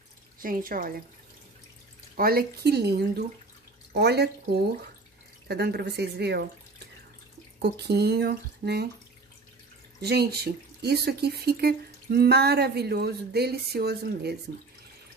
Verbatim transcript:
Gente, olha. Olha que lindo. Olha a cor. Tá dando pra vocês verem, ó. Coquinho, né? Gente, isso aqui fica maravilhoso, delicioso mesmo.